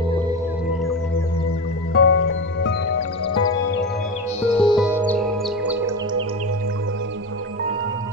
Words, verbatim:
(no speech)